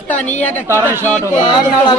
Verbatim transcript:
ਤਾਂ ਨਹੀਂ ਹੈ ਕਿ ਤਾਰਾਂ ਸ਼ਾਰਟ ਹੋ ਗਈਆਂ।